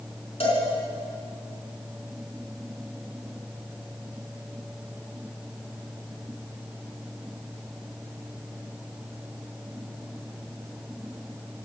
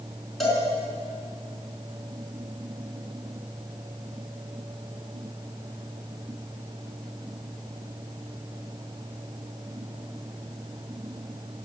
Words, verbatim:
(no speech)